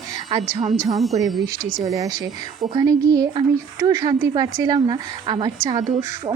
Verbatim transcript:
আর ঝমঝম করে বৃষ্টি চলে আসে। ওখানে গিয়ে আমি একটু শান্তি পাচ্ছিলাম না। আমার চাদর